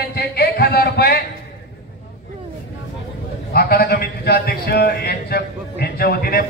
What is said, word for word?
एक हजार रुपये आखाडा कमिटीचे अध्यक्ष यांच्या यांच्या वतीने